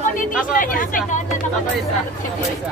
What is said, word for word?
Ako, ako isa. Ako isa. Ako isa.